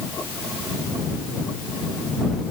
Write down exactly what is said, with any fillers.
(no speech)